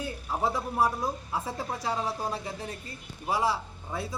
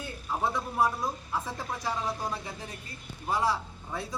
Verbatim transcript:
అబద్ధపు మాటలు అసత్య ప్రచారాలతో గద్దెనెక్కి ఇవాళ రైతు